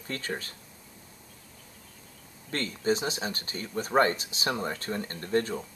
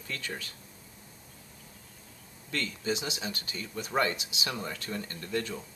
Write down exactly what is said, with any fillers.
Features. B. Business entity with rights similar to an individual.